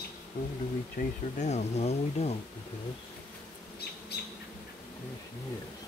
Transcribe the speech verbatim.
Or do we chase her down? No, we don't, because there she is.